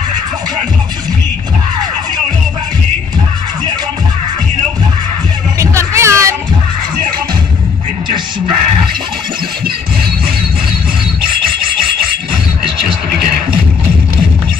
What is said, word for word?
Pinsan ko yan! It's just the beginning.